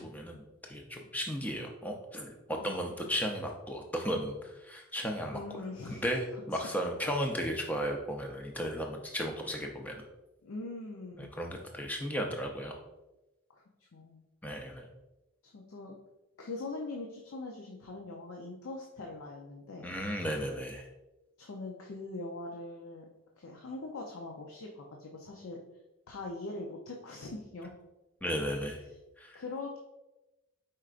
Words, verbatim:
보면은 되게 좀 신기해요. 어? 어떤 건 또 취향이 맞고 어떤 건 취향이 안 맞고. 음. 근데 막상 평은 되게 좋아요. 보면은 인터넷에 한번 제목 검색해 보면은 네, 음. 그런 게 또 되게 신기하더라고요. 그쵸. 네, 네. 저도 그 선생님이 추천해 주신 다른 영화가 인터스텔라였는데 음, 네네네. 저는 그 영화를 그 한국어 자막 없이 봐가지고 사실 다 이해를 못했거든요. 네네네. 그러